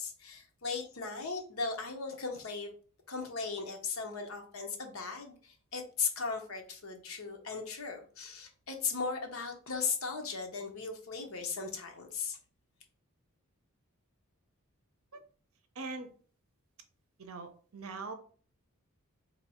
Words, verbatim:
Late night, though I won't complain complain if someone opens a bag. It's comfort food, true and true. It's more about nostalgia than real flavor sometimes. And, you know, now